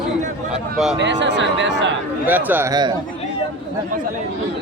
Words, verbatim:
কি হাত পা বেচা বেচা হ্যাঁ